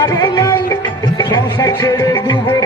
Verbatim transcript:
সংসার ছেড়ে দুবো